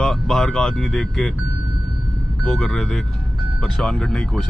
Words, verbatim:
बाहर का आदमी देख के वो कर रहे थे, परेशान करने की कोशिश।